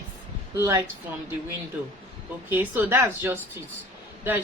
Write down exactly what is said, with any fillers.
light from the window. Okay, so that's just it.